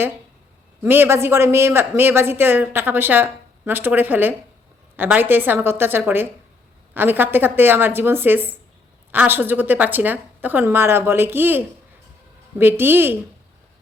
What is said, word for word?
মেয়েবাজি করে, মেয়ে মেয়েবাজিতে টাকা পয়সা নষ্ট করে ফেলে, আর বাড়িতে এসে আমাকে অত্যাচার করে। আমি কাঁদতে কাঁদতে আমার জীবন শেষ, আর সহ্য করতে পারছি না। তখন মারা বলে কি, বেটি